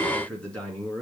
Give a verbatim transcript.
entered the dining room.